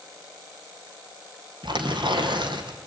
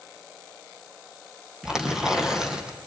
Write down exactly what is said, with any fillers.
(no speech)